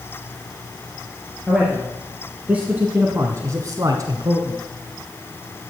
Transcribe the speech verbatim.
However, this particular point is of slight importance.